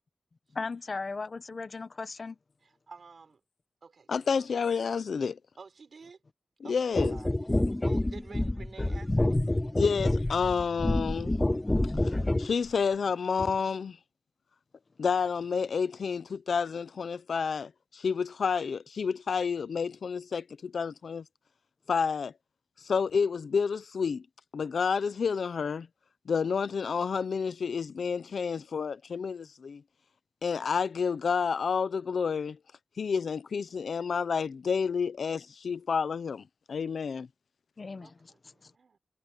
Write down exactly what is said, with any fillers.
I'm sorry, what was the original question? Um, okay. I thought she already answered it. Oh, she did? Okay, yes. Oh, did Renee answer it? Yes. Um, she says her mom died on May eighteenth, two thousand twenty-five. She retired. She retired May twenty-second, two thousand twenty-five. So it was bittersweet. But God is healing her. The anointing on her ministry is being transferred tremendously. And I give God all the glory. He is increasing in my life daily as she follow him. Amen. Amen.